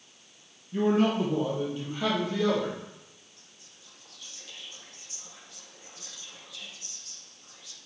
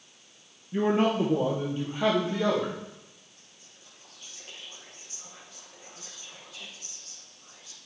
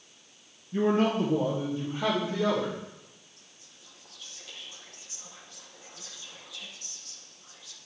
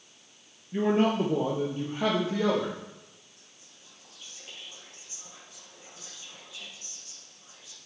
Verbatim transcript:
You are not the one, and you haven't the other.